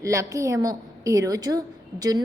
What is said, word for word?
lucky ఏమో ఈరోజు జున్ను